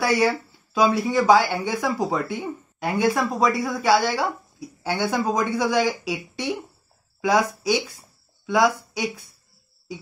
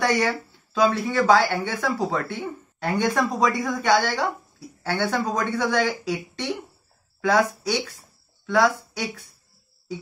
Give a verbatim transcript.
सकता ही है। तो हम लिखेंगे बाय एंगलसम प्रॉपर्टी, एंगलसम प्रॉपर्टी से क्या आ जाएगा, एंगलसम प्रॉपर्टी से जाएगा eighty plus x plus x